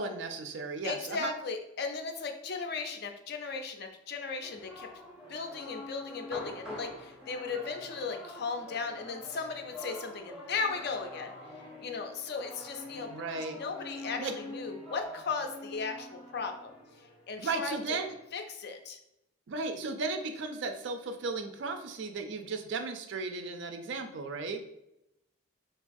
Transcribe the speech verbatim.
Unnecessary, yes. Uh-huh. Exactly. And then it's like generation after generation after generation, they kept building and building and building, and like they would eventually like calm down, and then somebody would say something, and there we go again. You know, so it's just, you know, because Right. nobody actually knew what caused the actual problem and Right, so tried to then fix it. right, so then it becomes that self-fulfilling prophecy that you've just demonstrated in that example, right?